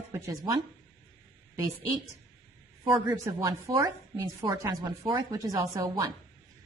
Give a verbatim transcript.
which is one, base eight. Four groups of one fourth means four times one fourth, which is also one.